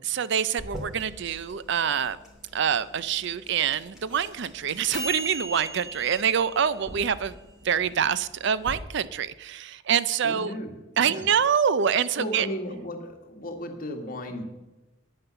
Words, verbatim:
So they said, well, we're going to do uh, uh, a shoot in the wine country. And I said, what do you mean the wine country? And they go, oh, well, we have a very vast uh, wine country. And so I know. And so, So, I it, mean, what what would the wine